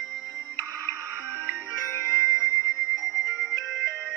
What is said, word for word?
(no speech)